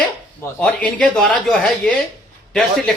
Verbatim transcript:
और इनके द्वारा जो है ये टेस्ट